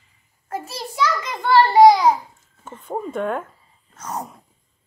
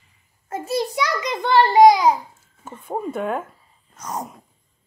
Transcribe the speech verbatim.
Die is ook gevonden. Gevonden?